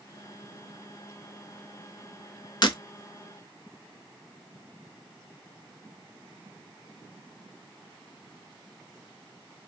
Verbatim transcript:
(no speech)